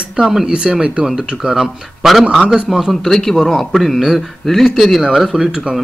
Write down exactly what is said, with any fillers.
தாமன் இசையமைத்து வந்துட்டு இருக்காராம். படம் ஆகஸ்ட் மாசம் திரைக்கு வரும் அப்படின்னு ரிலீஸ் தேதியில வேற சொல்லிட்டு இருக்காங்க.